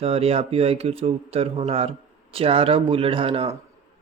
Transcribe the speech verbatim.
तर या P Y क्यूचं उत्तर होणार चार बुलढाणा.